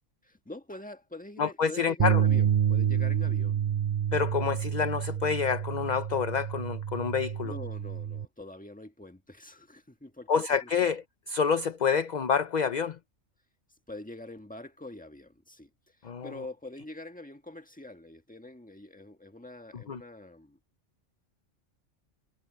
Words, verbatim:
No, puedes a puedes ir ¿No en puedes ir puedes en llegar en carro? avión, puedes llegar en avión. Pero como es isla, no se puede llegar con un auto, ¿verdad? Con un con un vehículo. No, no, no, todavía no hay puentes, O porque sea que solo se puede con barco y avión. puedes llegar en barco y avión, sí. Oh, Pero pueden y llegar en avión comercial, ellos tienen ell es es una es ujú. una